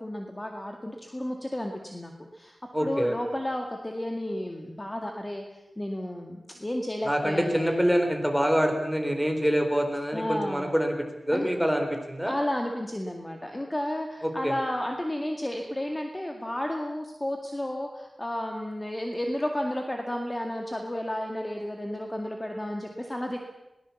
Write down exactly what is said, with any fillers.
ఉన్నంత బాగా ఆడుతుంటే చూడముచ్చటగా అనిపించింది నాకు. అప్పుడు ఓకే. లోపల ఒక తెలియని బాధ. అరే! నేను ఏం నాకంటే చేయలేకపోయాను. చిన్న పిల్ల ఇంత బాగా ఆడుతుంది. నేనేం చేయలేకపోతున్నానని కొంచెం మనకు ఆ! కూడా అనిపించిద్ది కదా! అన్ మీకలా అనిపించిందా? అలా అనిపించిందనమాట. ఇంకా ఓకే. అలా అంటే నేనేం చే ఇప్పుడేంటంటే వాడు స్పోర్ట్స్‌లో ఆహ్, హ్మ్, ఎ ఎందులోకి అందులో పెడదాంలే అన్న చదువు ఎలా అయినా లేదు గదా! ఎందులోకి అందులో పెడదాం అని చెప్పేసి అలా ది